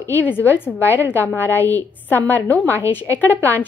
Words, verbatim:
ఈ visuals viral గా మారాయి. సమ్మర్ ను మహేష్ ఎక్కడ ప్లాన్